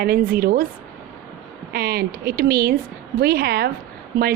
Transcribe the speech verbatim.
seven zeros, and it means we have multiple